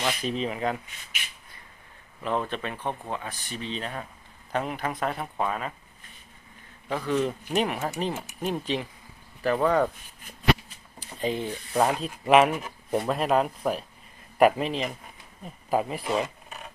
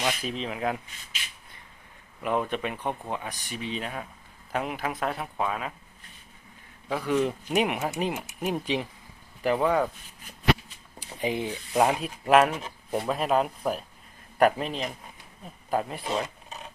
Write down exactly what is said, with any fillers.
อาร์ ซี บี เหมือนกันเราจะเป็นครอบครัว อาร์ ซี บี นะฮะทั้งทั้งซ้ายทั้งขวานะก็คือนิ่มฮะนิ่มนิ่มจริงแต่ว่าไอ้ร้านที่ร้านผมไปให้ร้านใส่ตัดไม่เนียนตัดไม่สวย